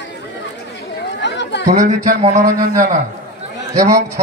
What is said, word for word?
তুলে দিচ্ছেন মনোরঞ্জন জানা এবং